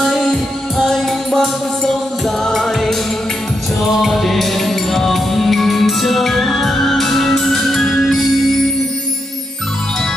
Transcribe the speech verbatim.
anh bắt sông dài cho đến ngóng trông.